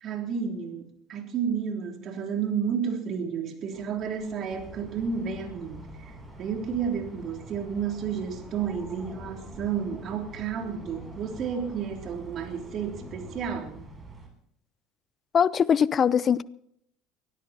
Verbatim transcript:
Ravine, aqui em Minas está fazendo muito frio, em especial agora essa época do inverno. Daí eu queria ver com você algumas sugestões em relação ao caldo. Você conhece alguma receita especial? Qual tipo de caldo assim